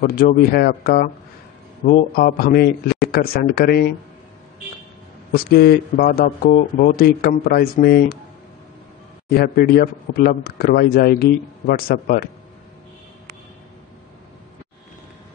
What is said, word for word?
और जो भी है आपका वो आप हमें लिखकर सेंड करें। उसके बाद आपको बहुत ही कम प्राइस में यह पीडीएफ उपलब्ध करवाई जाएगी व्हाट्सएप पर।